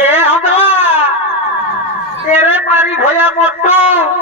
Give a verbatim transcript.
तेरे पारी भैया मोटू